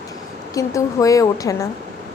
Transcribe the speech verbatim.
কিন্তু হয়ে ওঠে না।